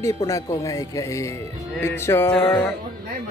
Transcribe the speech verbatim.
Di po na ako nga ika-picture.